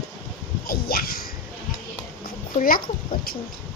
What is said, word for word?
Aiyah, kuku lah kuku sini.